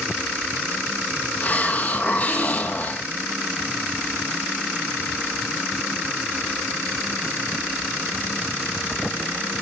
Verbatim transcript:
(no speech)